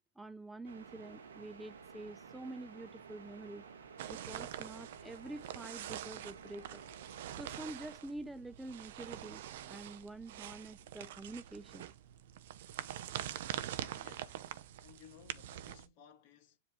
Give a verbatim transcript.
On one incident, we did save so many beautiful memories because not every fight deserves a breakup. So some just need a little maturity and one honest uh, communication. And you know, the funniest part is